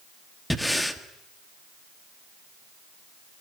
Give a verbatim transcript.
(no speech)